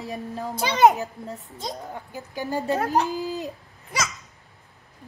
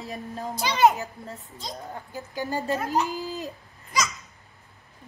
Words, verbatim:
Ayan na, maakyat na siya. Akyat ka na, dali.